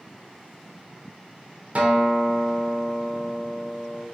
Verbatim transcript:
(no speech)